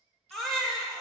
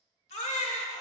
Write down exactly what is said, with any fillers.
(no speech)